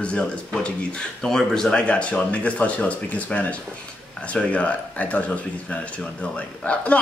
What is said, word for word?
Brazil is Portuguese. Don't worry, Brazil, I got y'all. Niggas thought y'all speaking Spanish. I swear to God, I thought y'all speaking Spanish too until like, no.